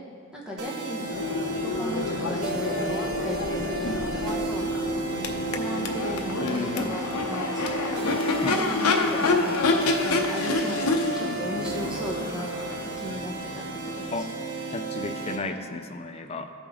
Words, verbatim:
なんかジャニーズの他の人たちでやってる時にかわいそうなトランスレートの人がいますちょっと面白そうだなって気になってたんです。あ、キャッチできてないですねその映画。